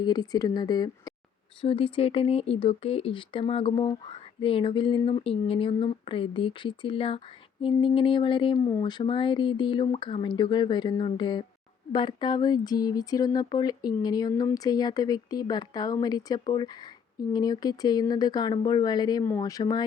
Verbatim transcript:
പ്രതികരിച്ചിരുന്നത്. ശ്രുതിച്ചേട്ടന് ഇതൊക്കെ ഇഷ്ടമാകുമോ? രേണുവിൽ നിന്നും ഇങ്ങനെയൊന്നും പ്രതീക്ഷിച്ചില്ല എന്നിങ്ങനെ വളരെ മോശമായ രീതിയിലും കമൻറ്റുകൾ വരുന്നുണ്ട്. ഭർത്താവ് ജീവിച്ചിരുന്നപ്പോൾ ഇങ്ങനെയൊന്നും ചെയ്യാത്ത വ്യക്തി ഭർത്താവ് മരിച്ചപ്പോൾ ഇങ്ങനെയൊക്കെ ചെയ്യുന്നത് കാണുമ്പോൾ വളരെ മോശമായി